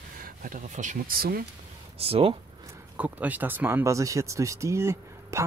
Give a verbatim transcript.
Weitere Verschmutzung. So, guckt euch das mal an, was ich jetzt durch die